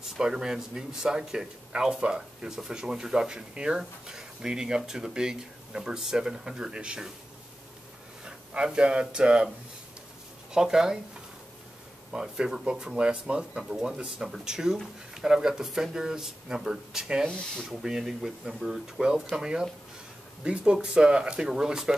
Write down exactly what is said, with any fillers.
Spider-Man's new sidekick, Alpha, his official introduction here, leading up to the big number seven hundred issue. I've got um, Hawkeye, my favorite book from last month, number one. This is number two. And I've got Defenders, number ten, which will be ending with number twelve coming up. These books, uh, I think, are really special.